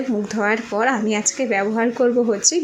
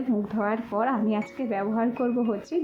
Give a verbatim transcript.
মুখ ধোয়ার পর আমি আজকে ব্যবহার করব হচ্ছে